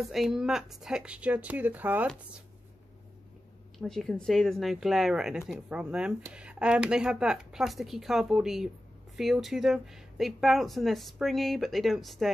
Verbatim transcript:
There's a matte texture to the cards. As you can see, there's no glare or anything from them. Um, they have that plasticky, cardboardy feel to them. They bounce and they're springy, but they don't stay.